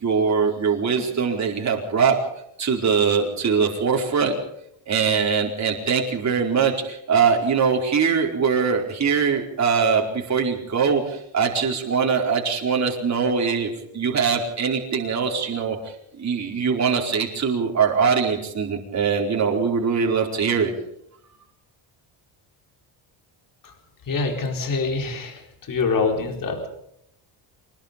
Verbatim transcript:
your your wisdom that you have brought to the to the forefront. And and thank you very much. Uh, you know, here we're here. Uh, before you go, I just wanna I just wanna know if you have anything else. You know, you, you want to say to our audience, and, and you know, we would really love to hear it. Yeah, I can say to your audience that